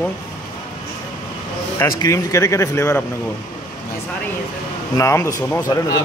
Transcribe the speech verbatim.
Ice cream च केह्ड़े केह्ड़े फ्लेवर अपने को? ये सारे ही हैं सर। नाम दसो ना सारे नजर